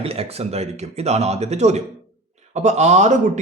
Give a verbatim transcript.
X എന്തായിരിക്കും? ഇതാണ് ആദ്യത്തെ ചോദ്യം. അപ്പോൾ ആറ് കുട്ടി